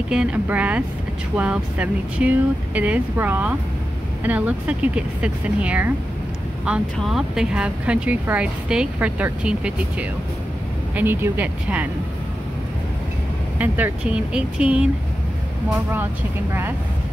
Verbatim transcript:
Chicken, a breast, a twelve seventy-two. It is raw, and it looks like you get six in here. On top, they have country fried steak for thirteen fifty-two, and you do get ten. And thirteen eighteen, more raw chicken breast.